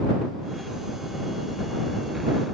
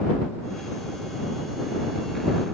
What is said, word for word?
(no speech)